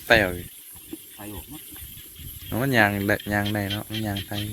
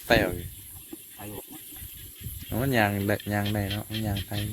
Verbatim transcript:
แปลวอยู่ไทยหกเนาะมันยางเด็กยางได้เนาะมันยางไทย